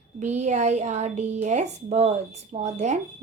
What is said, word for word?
B I R D S, birds, more than